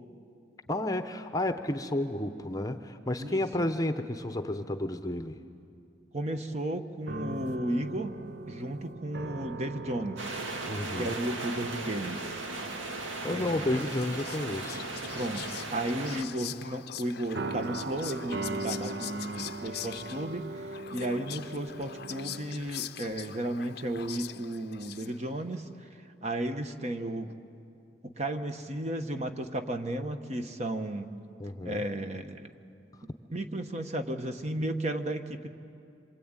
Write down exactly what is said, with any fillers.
Ah, é. Ah, é porque eles são um grupo, né? Mas quem Isso. apresenta? Quem são os apresentadores dele? Começou com o Igor junto com o David Jones, uhum. que é o youtuber de games. Oh não, o David Jones eu conheço. Pronto, aí o Igor, o Igor tá no Flow, o Igor tá no Flow Sport Clube, e aí no Flow Sport Clube é, geralmente é o, o David Jones, aí eles têm o, o Caio Messias e o Matheus Capanema, que são uhum. é, micro-influenciadores assim, meio que eram da equipe